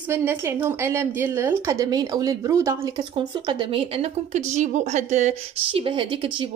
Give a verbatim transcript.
بالنسبه للناس اللي عندهم الام ديال القدمين او البروده اللي كتكون في القدمين انكم كتجيبوا هاد الشيبه هذه كتجيبوا